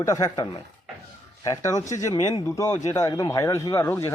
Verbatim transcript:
ওটা ফ্যাক্টর নয়, ফ্যাক্টর হচ্ছে যে মেন দুটো যেটা একদম ভাইরাল ফিভার রোগ